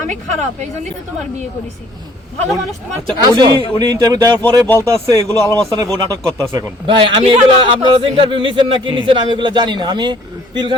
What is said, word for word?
আমি খারাপ, এইজন্যই তো তোমার বিয়ে করেছি। ভালো মানুষ তোমার। আচ্ছা, উনি উনি ইন্টারভিউ দেওয়ার পরে বলতাছে এগুলো আলম হাসানের বউ নাটক করতেছে এখন। ভাই আমি এগুলো আপনারা ইন্টারভিউ নিছেন নাকি নিছেন আমি এগুলো জানি না। আমি